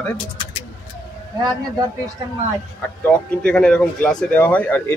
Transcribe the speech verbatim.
ভাই আপনি ধর পিস টাকা মাছ আর টক কিন্তু এখানে এরকম গ্লাসে দেওয়া হয় আর এই